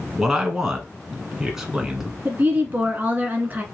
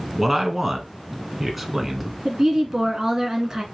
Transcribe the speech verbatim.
What I want, he explained. The beauty bore all their unkindness.